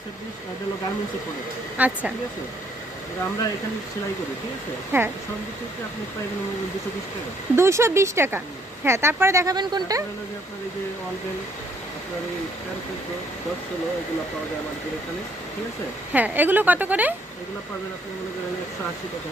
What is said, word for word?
এটা গার্মেন্টসে পড়ে। আচ্ছা ঠিক আছে, এটা আমরা এখানে সেলাই করি। ঠিক আছে, হ্যাঁ সবকিছুতে আপনি পাইবেন দুইশো বিশ টাকা। দুইশো বিশ টাকা। হ্যাঁ, তারপরে দেখাবেন কোনটা? আপনার যে আপনার এই যে অলবেল, আপনার এই ক্যারপেটো দশ ষোলো এগুলো পাওয়া যায় আমাদের এখানে। ঠিক আছে, হ্যাঁ এগুলো কত করে? এগুলো পাবেন আপনি মনে করেন একশো আশি টাকা।